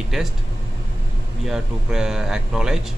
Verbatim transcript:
test we have to acknowledge.